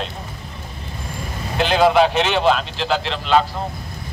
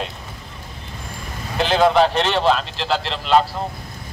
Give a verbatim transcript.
त्यसले गर्दाखेरि अब हामी त्यतातिर पनि लाग्छौँ।